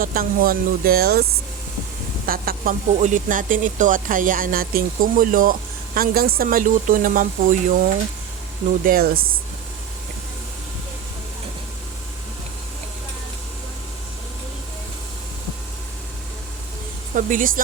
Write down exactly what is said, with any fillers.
Tanghon noodles. Tatakpan po ulit natin ito at hayaan natin kumulo hanggang sa maluto naman po yung noodles. Mabilis lang